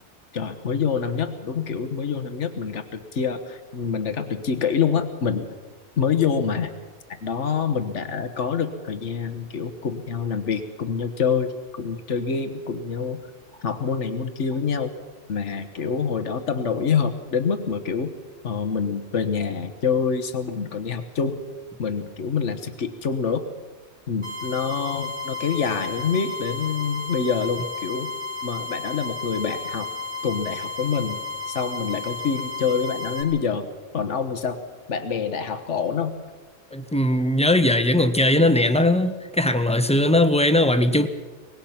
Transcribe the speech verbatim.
Trời, mới vô năm nhất, đúng kiểu mới vô năm nhất mình gặp được chia mình đã gặp được chia kỷ luôn á. Mình mới vô mà bạn đó mình đã có được thời gian, kiểu, cùng nhau làm việc, cùng nhau chơi, cùng chơi game, cùng nhau học môn này môn kia với nhau. Mà, kiểu, hồi đó tâm đầu ý hợp đến mức mà, kiểu, ờ, mình về nhà chơi xong mình còn đi học chung, mình, kiểu, mình làm sự kiện chung nữa. Ừm, nó nó kéo dài đến miết đến bây giờ luôn, kiểu, mà bạn đó là một người bạn học cùng đại học với mình, xong mình lại có duyên chơi với bạn đó đến bây giờ. Còn ông thì sao? Bạn bè đại học có ổn không? Ừm, nhớ giờ vẫn còn chơi với nó nè, nó cái thằng hồi xưa nó quê nó ngoài miền Trung.